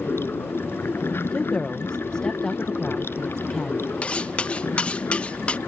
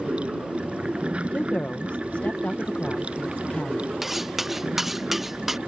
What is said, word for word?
Two girls stepped out of the crowd to lift a kite.